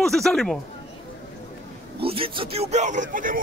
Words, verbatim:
se selimo? Гузица ти у Белград, па не